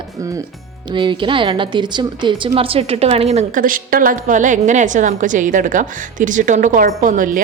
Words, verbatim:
വേവിക്കണം. അതിലെണ്ണ തിരിച്ചും തിരിച്ചും മറിച്ചിട്ടിട്ട് വേണമെങ്കിൽ നിങ്ങൾക്കത് ഇഷ്ടമുള്ള പോലെ എങ്ങനെയാ വെച്ചാൽ നമുക്ക് ചെയ്തെടുക്കാം. തിരിച്ചിട്ടുകൊണ്ട് കുഴപ്പമൊന്നുമില്ല.